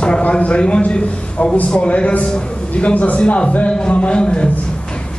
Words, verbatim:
Trabalhos aí onde alguns colegas, digamos assim, navegam na maionese.